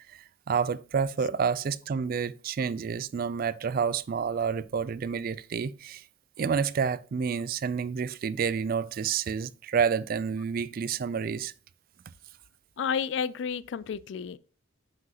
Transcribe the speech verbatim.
I would prefer a system where changes, no matter how small, are reported immediately, even if that means sending briefly daily notices rather than weekly summaries. I agree completely.